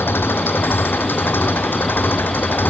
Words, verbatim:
(no speech)